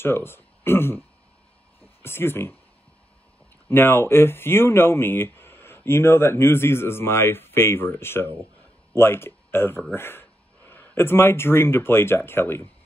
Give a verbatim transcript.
shows. Excuse me. Now, if you know me, you know that Newsies is my favorite show. Like, ever. It's my dream to play Jack Kelly.